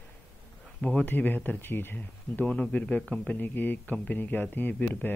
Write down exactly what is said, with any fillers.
बहुत ही बेहतर चीज़ है। दोनों बिरबैग कंपनी की एक कंपनी की आती हैं बिरबैग।